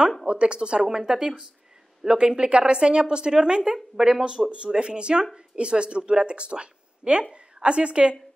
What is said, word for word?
o textos argumentativos, lo que implica reseña posteriormente. Veremos su, su definición y su estructura textual. Bien, así es que